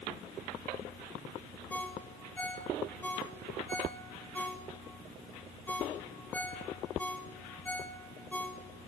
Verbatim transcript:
(no speech)